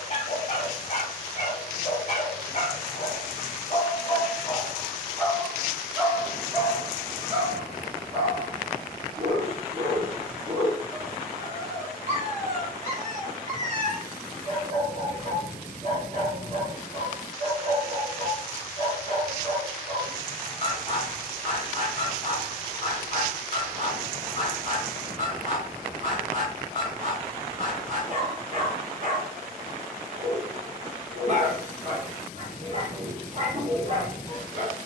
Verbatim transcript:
(no speech)